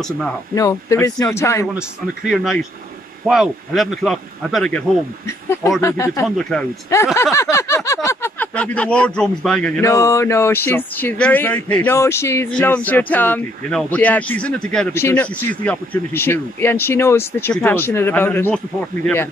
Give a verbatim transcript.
Doesn't matter. No, there I is no time. On a, on a clear night, wow, eleven o'clock, I better get home. Or there'll be the thunderclouds. There'll be the war drums banging, you know. No, no, she's so, she's very, she's very patient. No, she loves you, Tom. You know, but she, she, she's in it together because she, she sees the opportunity she, too. And she knows that you're she passionate does. about and, and it. And most importantly, there yeah.